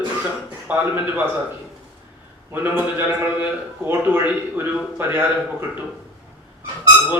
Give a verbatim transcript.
Parliament പാസ്സാക്കി. മുന്നേ മുന്നേ ജനങ്ങൾക്ക് വോട്ട് വഴി ഒരു പരിഹാരം ഇപ്പോൾ കിട്ടും. അതുപോലെ